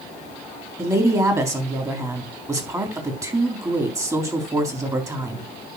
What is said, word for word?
The Lady Abbess, on the other hand, was part of the two great social forces of her time,